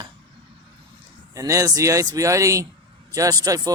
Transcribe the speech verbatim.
And there's the A three eighty, just straightforward.